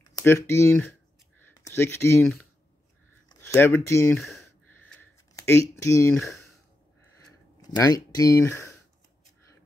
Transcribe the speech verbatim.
fifteen, sixteen, seventeen, eighteen, nineteen,